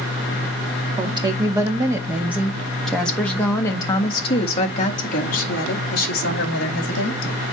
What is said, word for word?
Won't take me but a minute, Mamsie. Jasper's gone and Thomas too, so I've got to go," she added as she saw her mother hesitate.